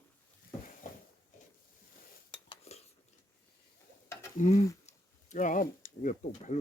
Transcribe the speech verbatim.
음, 야, 이게 또 별로.